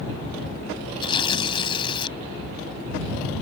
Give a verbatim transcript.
(no speech)